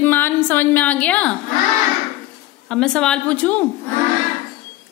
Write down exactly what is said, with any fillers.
मान समझ में आ गया? हाँ। अब मैं सवाल पूछूं? हाँ।